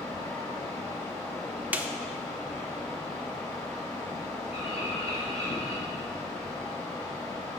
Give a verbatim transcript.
(no speech)